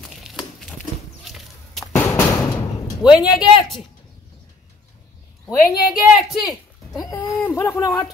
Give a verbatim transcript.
Wenye geti. Wenye geti. Eh, eh, mbona kuna watu?